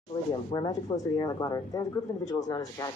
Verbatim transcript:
Elysium, where magic flows through the air like water, there is a group of individuals known as the Dragon.